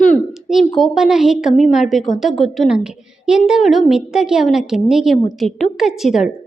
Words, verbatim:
ಹ್ಞೂ ನಿಮ್ಮ ಕೋಪನ ಹೇಗೆ ಕಮ್ಮಿ ಮಾಡಬೇಕು ಅಂತ ಗೊತ್ತು ನನಗೆ ಎಂದವಳು ಮೆತ್ತಗೆ ಅವನ ಕೆನ್ನೆಗೆ ಮುತ್ತಿಟ್ಟು ಕಚ್ಚಿದಳು.